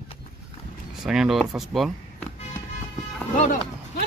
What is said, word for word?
Second over, first ball. No, no.